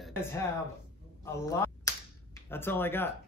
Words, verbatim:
You guys have a lot. That's all I got.